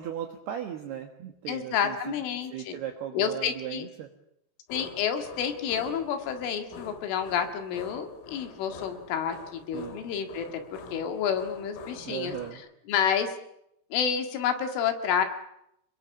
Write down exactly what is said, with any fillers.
de um outro país, né, inteiro, assim, se se ele Exatamente. tiver com Eu alguma sei que doença. sim, eu sei que eu não vou fazer isso, não vou pegar um gato meu e vou soltar aqui, Deus me livre, até porque eu amo meus bichinhos. Aham. Mas, e se uma pessoa tra